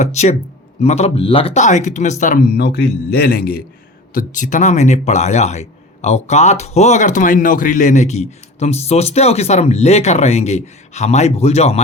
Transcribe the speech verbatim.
अच्छे मतलब लगता है कि तुम्हें सर नौकरी ले लेंगे, तो जितना मैंने पढ़ाया है, औकात हो अगर तुम्हारी नौकरी लेने की, तुम सोचते हो कि सर हम ले कर रहेंगे, हमारी भूल जाओ।